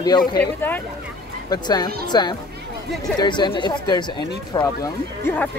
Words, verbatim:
Be okay? okay with that? But Sam, Sam, if there's any, if there's any problem, you have to